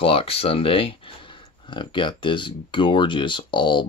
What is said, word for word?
o'clock Sunday. I've got this gorgeous all